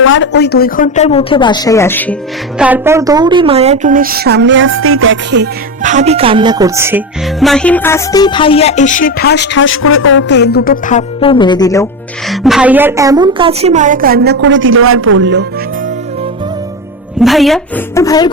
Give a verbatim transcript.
আর ওই দুই ঘন্টার মধ্যে বাসায় আসে। তারপর দৌড়ে মায়ার রুমের সামনে আসতেই দেখে ভাবি কান্না করছে। মাহিম আসতেই ভাইয়া এসে ঠাস ঠাস করে ওকে দুটো থাপ্পড় মেরে দিল। ভাইয়ার এমন কাছে মায়া কান্না করে দিল আর বলল, ভাইয়া ভাইয়ের